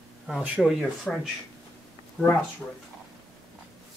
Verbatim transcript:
I'll show you a French grass rifle.